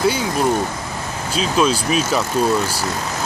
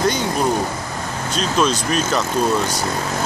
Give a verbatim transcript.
setembro de dois mil e quatorze.